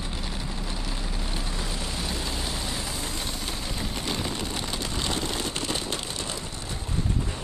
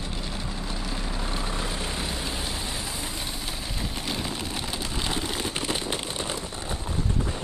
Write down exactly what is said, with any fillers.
(no speech)